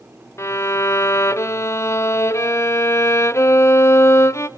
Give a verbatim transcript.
(no speech)